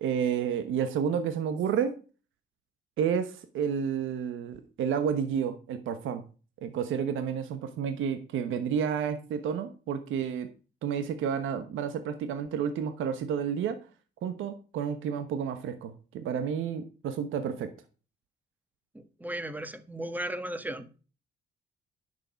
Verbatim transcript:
Eh, y el segundo que se me ocurre es el, el Agua di Gio, el Parfum. Eh, considero que también es un perfume que, que vendría a este tono porque tú me dices que van a, van a ser prácticamente los últimos calorcitos del día junto con un clima un poco más fresco, que para mí resulta perfecto. Muy bien, me parece muy buena recomendación.